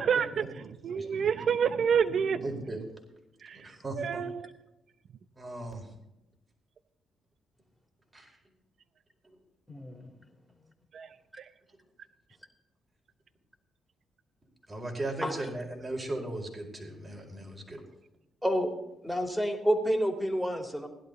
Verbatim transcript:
Okay. um, oh, okay, I think so. No show no was good too. No, no was good. Oh, now I'm saying open, open once.